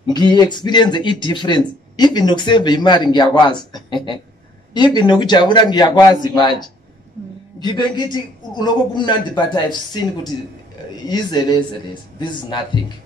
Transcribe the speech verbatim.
ngiyi-experience i-difference. Even nokusave imali ngiyakwazi. Even nokujabula ngiyakwazi manje. Ngibe ngithi lokho kumnandi, but I've seen ukuthi ize leze lezi. This is nothing.